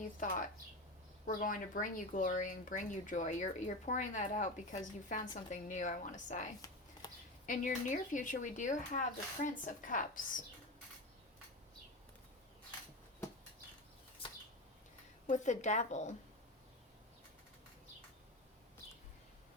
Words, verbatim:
you thought were going to bring you glory and bring you joy. You're, you're pouring that out because you found something new, I want to say. In your near future, we do have the Prince of Cups. With the Devil.